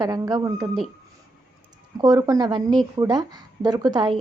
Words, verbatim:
సంతోషకరంగా ఉంటుంది. కోరుకున్నవన్నీ కూడా దొరుకుతాయి.